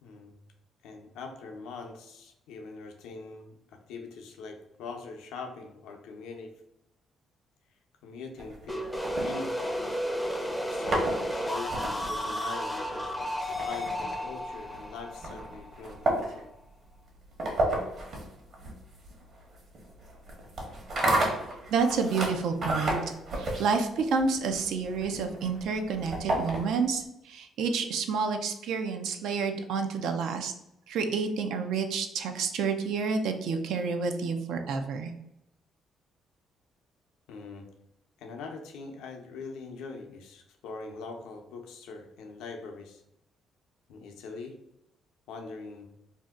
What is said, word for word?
Mm. And after months, even routine activities like grocery shopping or communi- commuting feel meaningful. Some routines ordinary because life and culture and lifestyle improve. That's a beautiful point. Life becomes a series of interconnected moments, each small experience layered onto the last, creating a rich, textured year that you carry with you forever. Mm. And another thing I'd really enjoy is exploring local bookstore and libraries in Italy, wandering